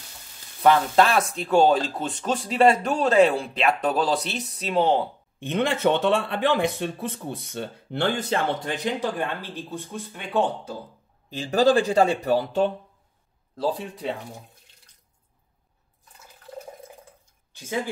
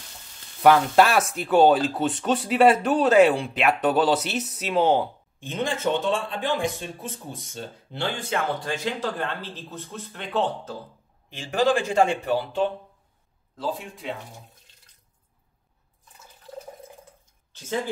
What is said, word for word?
Fantastico! Il couscous di verdure, un piatto golosissimo! In una ciotola abbiamo messo il couscous. Noi usiamo trecento grammi di couscous precotto. Il brodo vegetale è pronto. Lo filtriamo. Ci serve